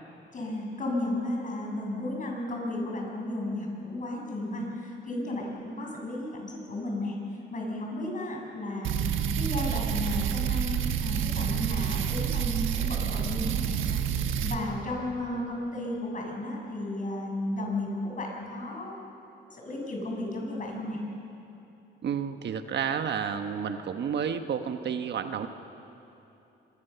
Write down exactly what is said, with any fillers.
Chà, công nhận á là gần cuối năm công việc của bạn cũng dồn dập, cũng quá nhiều ha, khiến cho bạn cũng khó xử lý cái cảm xúc của mình nè. Vậy thì hổng biết á là cái giai đoạn nào trong năm, à, cái bạn là cuối năm sẽ bận rộn như thế nào? Và trong, ơ, công ty của bạn á thì, ờ, đồng nghiệp của bạn có xử lý nhiều công việc giống như bạn hông nè? Ừm, thì thực ra á là mình cũng mới vô công ty hoạt động